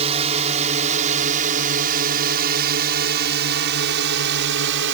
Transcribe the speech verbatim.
(no speech)